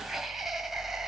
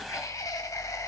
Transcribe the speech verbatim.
(no speech)